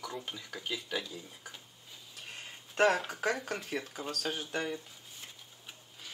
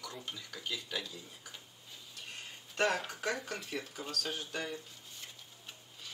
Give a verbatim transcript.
крупных каких-то денег. Так, какая конфетка вас ожидает?